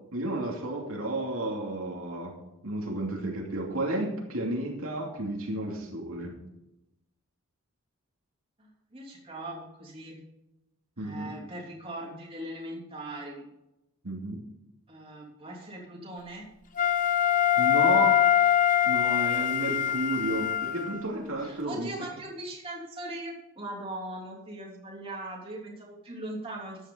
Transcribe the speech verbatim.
Io non la so, però non so quanto sia cattivo. Qual è il pianeta più vicino al Sole? Io ci provo così, eh, Mhm, per ricordi delle elementari. mhm. Eh, può essere Plutone? No, no, è Mercurio, perché Plutone tra l'altro Oddio, ma più vicino al Sole io... Madonna, sì, ho sbagliato. Io pensavo più lontano al